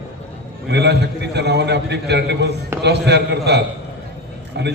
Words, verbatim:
महिला शक्तीच्या नावाने आपली चॅरिटेबल ट्रस्ट तयार करतात